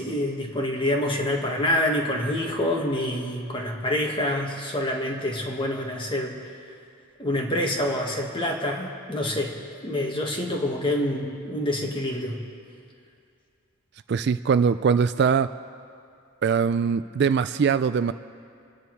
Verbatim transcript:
eh, disponibilidad emocional para nada, ni con los hijos, ni con las parejas, solamente son buenos en hacer una empresa o hacer plata, no sé, me, yo siento como que hay un, un desequilibrio. Pues sí, cuando, cuando está um, demasiado, demasiado